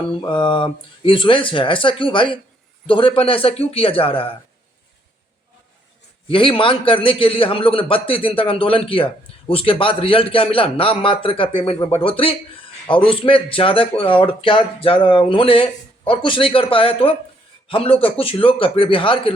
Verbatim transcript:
Insurance है। ऐसा क्यों भाई, दोहरेपन ऐसा क्यों किया जा रहा है? यही मांग करने के लिए हम लोग ने बत्तीस दिन तक आंदोलन किया। उसके बाद रिजल्ट क्या मिला? नाम मात्र का पेमेंट में बढ़ोतरी, और उसमें ज़्यादा और क्या ज़्यादा उन्होंने और कुछ नहीं कर पाया। तो हम लोग का कुछ लोग का, बिहार के